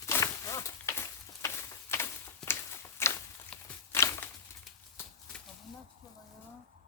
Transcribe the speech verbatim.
Bunlar çıkıyorlar ya.